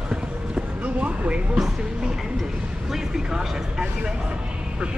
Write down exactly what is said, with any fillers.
The walkway will soon be ending. Please be cautious as you exit.